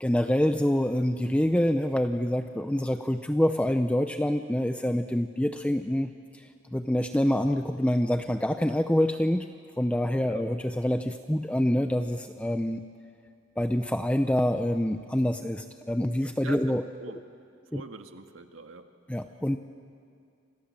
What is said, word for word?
generell so, ähm, die Regel, ne, weil wie gesagt, bei unserer Kultur, vor allem in Deutschland, ne, ist ja mit dem Biertrinken da wird man ja schnell mal angeguckt, wenn man, sage ich mal, gar keinen Alkohol trinkt. Von daher, äh, hört sich das ja relativ gut an, ne, dass es, ähm, bei dem Verein da, ähm, anders ist. Ähm, und wie ist es bei Ja, dir so? voll voll voll über das Umfeld da, ja. Ja, und